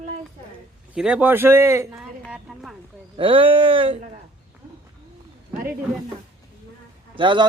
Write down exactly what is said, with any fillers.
কিরে পরশে যাও যাও